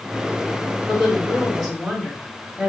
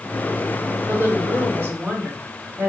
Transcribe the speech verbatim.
The little girl was wondering